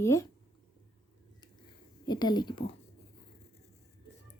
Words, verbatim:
দিয়ে এটা লিখব।